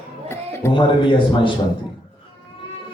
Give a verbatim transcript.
Umar V S Maishwanti.